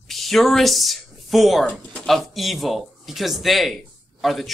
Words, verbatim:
purest form of evil, because they are the